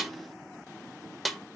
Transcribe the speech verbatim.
(no speech)